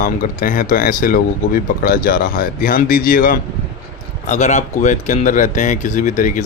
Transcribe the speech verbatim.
काम करते हैं, तो ऐसे लोगों को भी पकड़ा जा रहा है। ध्यान दीजिएगा, अगर आप कुवैत के अंदर रहते हैं, किसी भी तरीके